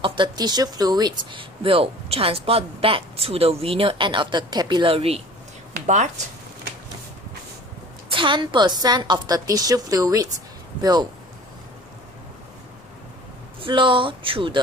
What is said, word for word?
of the tissue fluid will transport back to the venial end of the capillary. But ten percent of the tissue fluid will flow through the